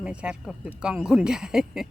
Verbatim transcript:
ไม่ชัดก็คือกล้องคุณยาย